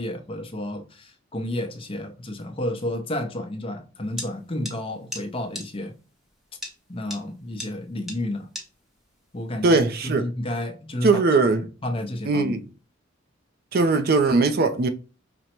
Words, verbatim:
业或者说工业这些制成，或者说再转一转，可能转更高回报的一些那一些领域呢？我感觉对，是应该就是就是放在这些方面。嗯，就是就是没错，你